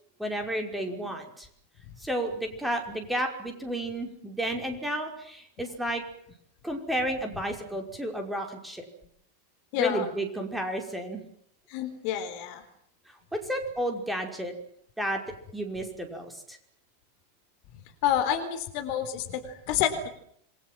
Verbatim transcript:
whenever they want. So the ca- the gap between then and now is like comparing a bicycle to a rocket ship. Really Yeah. big comparison. Yeah, yeah. What's that old gadget that you miss the most? Oh, I miss the most is the cassette